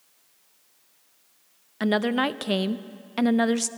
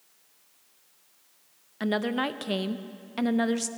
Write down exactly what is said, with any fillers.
Another night came, and another